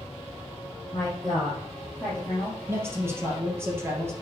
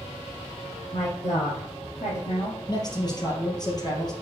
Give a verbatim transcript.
My God. Right, Colonel. Next to Miss Trotwood, so Travis.